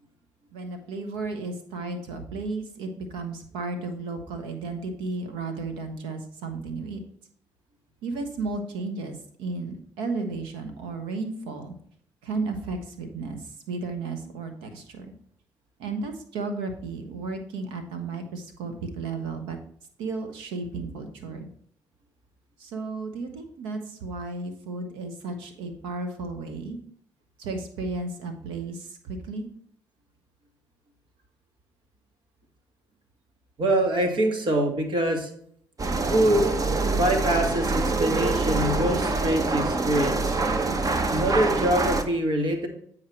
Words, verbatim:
When a flavor is tied to a place, it becomes part of local identity rather than just something you eat. Even small changes in elevation or rainfall can affect sweetness, bitterness, or texture. And that's geography working at a microscopic level but still shaping culture. So, do you think that's why food is such a powerful way to experience a place quickly? Well, I think so because food bypasses explanation and goes straight to experience. Another geography related